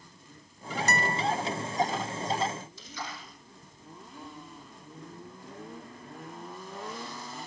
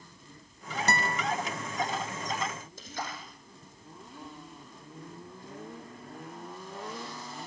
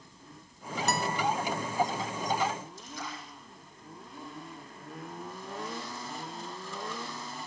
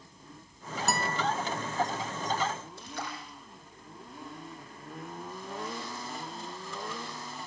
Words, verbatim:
(no speech)